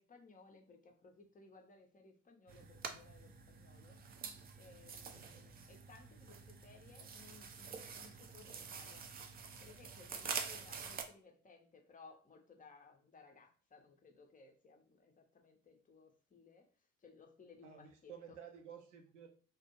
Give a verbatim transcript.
Spagnole, perché approfitto di guardare serie spagnole per imparare lo spagnolo. E, e tante di queste serie non, non si conoscono. Per esempio, è molto divertente, però molto da, da ragazza, non credo che sia esattamente il tuo stile, cioè lo stile di un Ho visto pazietto. metà di Gossip